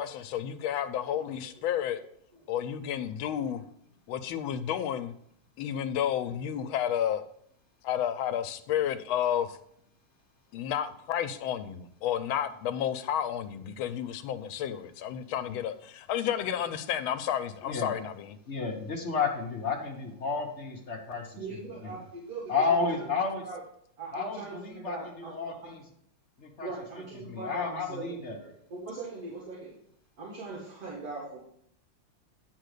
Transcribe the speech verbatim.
So you can have the Holy Spirit, or you can do what you was doing, even though you had a had a had a spirit of not Christ on you, or not the Most High on you, because you were smoking cigarettes. I'm just trying to get a I'm just trying to get an understanding. I'm sorry. I'm yeah. sorry, Naveen. Yeah, this is what I can do. I can do all things that Christ is in me. I always, I always, I always believe I can do all things that Christ is in me. I, I believe that. Well, one second, one second. I'm trying to find out.